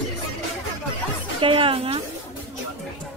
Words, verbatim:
Kaya nga.